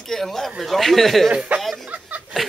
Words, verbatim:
getting leverage. I'm gonna faggot.